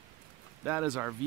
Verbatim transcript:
That is our view.